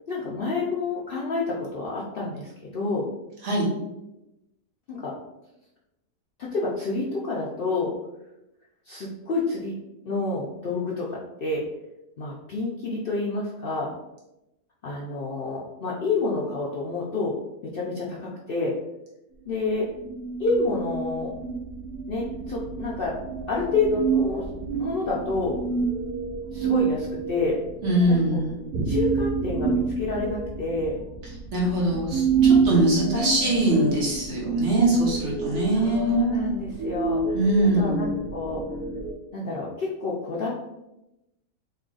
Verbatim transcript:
なんか前も考えたことはあったんですけど、はい。なんか、例えば釣りとかだと、すっごい釣りの道具とかって、まあ、ピンキリと言いますか、あの、まあ、いいものを買おうと思うと、めちゃめちゃ高くて、で、いいものね、そなんか、ある程度のものだと、すごい安くて、うなんかこう、ーん、中間点が見つけられなくて、なるほど。すちょっと難しいんですよね、そうするとね。そうなんですよ。うあとはなんかーん。こう、なんだろう、結構こだ